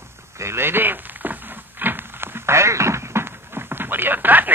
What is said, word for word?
Okay, lady. Hey, what do you got?